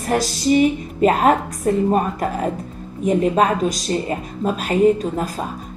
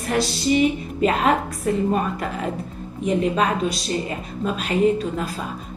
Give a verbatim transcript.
هالشي بعكس المعتقد يلي بعده شائع، ما بحياته نفع.